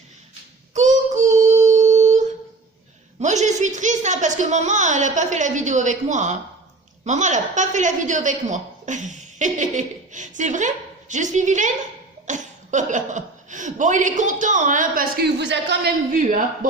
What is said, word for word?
Coucou! Moi je suis triste hein, parce que maman elle n'a pas fait la vidéo avec moi. Hein. Maman elle n'a pas fait la vidéo avec moi. C'est vrai? Je suis vilaine? Voilà. Bon, il est content hein, parce qu'il vous a quand même vu. Hein. Bon.